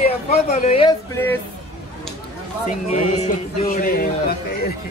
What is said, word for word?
تفضلوا. يس بليز. سنجي جوري